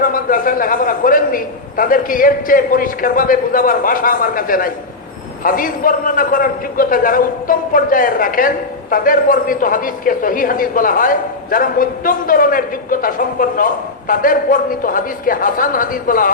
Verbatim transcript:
মাদ্রাসায় লেখাপড়া করেননি তাদেরকে এর চেয়ে পরিষ্কারভাবে বুঝাবার ভাষা আমার কাছে নাই। হাদিস বর্ণনা করার যোগ্যতা যারা উত্তম পর্যায়ের রাখেন তাদের বর্ণিত হাদিসকে সহিহ হাদিস বলা হয়, যারা মধ্যম ধরনের যোগ্যতা সম্পন্ন তাদের বর্ণিত হাদিসকে হাসান হাদিস বলা হয়।